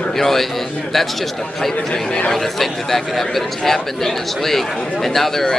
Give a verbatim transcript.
You know, it, it, that's just a pipe dream, you know, to think that that could happen. But it's happened in this league, and now they're